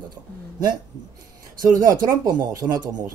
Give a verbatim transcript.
だと、うん、ね。それではトランプもその後も